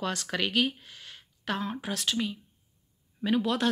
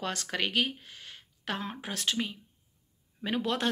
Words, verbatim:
cause ਕਰੇਗੀ, ਤਾਂ trust me ਮੈਨੂੰ ਬਹੁਤ